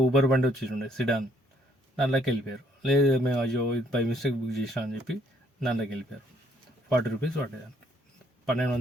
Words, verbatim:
Uber బండి వచ్చేసి ఉండే సిడాన్, దాంట్లోకి వెళ్ళిపోయారు. లేదు మేము అయ్యో ఇది బై మిస్టేక్ బుక్ చేసినా అని చెప్పి దాంట్లోకి వెళ్ళిపోయారు. ఫార్టీ రూపీస్ పడ్డాయి, పన్నెండు